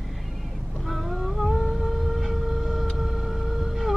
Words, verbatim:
(no speech)